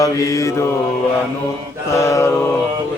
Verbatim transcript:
habido anuntaro